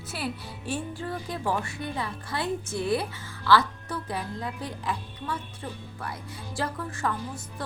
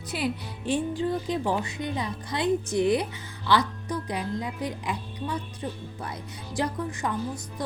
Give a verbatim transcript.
ইন্দ্রিয়কে বশে রাখাই যে আত্মজ্ঞান লাভের একমাত্র উপায়। যখন সমস্ত